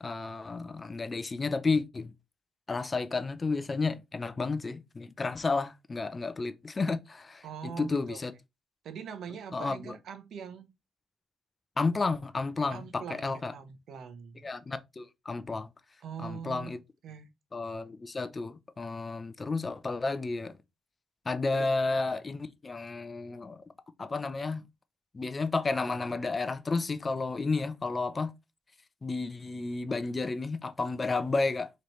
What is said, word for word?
eh, nggak ada isinya tapi rasa ikannya tuh biasanya enak banget sih. Ini kerasa lah, nggak nggak pelit. Itu Oh, tuh oke bisa. oke. Tadi namanya apa, Oh, Ega? buat Ampiang, amplang, amplang pakai amplang L ya, Kak. amplang. Iya, enak tuh amplang. Amplang Oh, itu oke. eh, bisa tuh. Em, terus apa lagi ya? Ada Ada. ini yang apa namanya? Biasanya pakai nama-nama daerah terus sih kalau ini ya, kalau apa di Banjar ini apam barabai Kak.